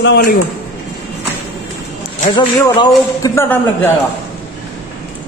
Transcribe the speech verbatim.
अस्सलाम वालेकुम भाई साहब, ये बताओ कितना टाइम लग जाएगा?